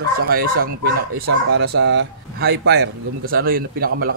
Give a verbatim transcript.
Saka isang, pinak, isang para sa high fire. Kasi ano yun, pinakamalaki